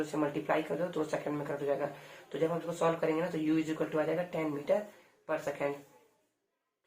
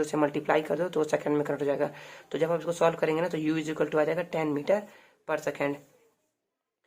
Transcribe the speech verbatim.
से मल्टीप्लाई कर दो तो सेकंड में कन्वर्ट हो जाएगा। तो जब हम इसको सॉल्व करेंगे ना तो u इज इक्वल टू आ जाएगा टेन मीटर पर सेकेंड।